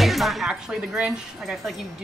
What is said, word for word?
It's not actually the Grinch. Like, I feel like you do